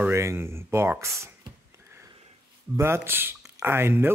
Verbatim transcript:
boring box. But I know